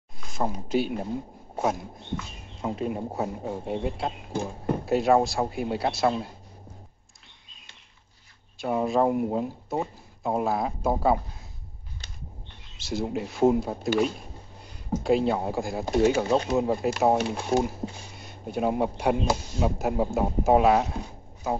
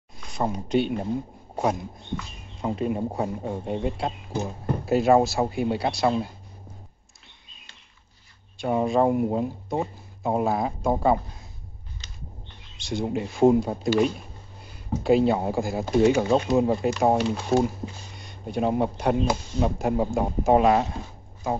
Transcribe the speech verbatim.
phòng trị nấm khuẩn, phòng trị nấm khuẩn ở cái vết cắt của cây rau sau khi mới cắt xong này, cho rau muống tốt, to lá, to cọng, sử dụng để phun và tưới. Cây nhỏ có thể là tưới cả gốc luôn, và cây to mình phun để cho nó mập thân, mập, mập thân, mập đọt, to lá, to